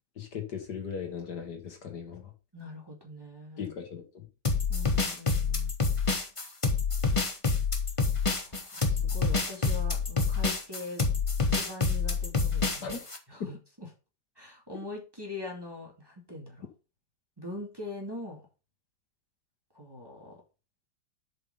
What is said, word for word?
意思決定するぐらいなんじゃないですかね、今は。なるほどね。いい会社だと。うん、すごい、私は会計一番苦手というか思いっきりあのなんて言うんだろう、文系のこ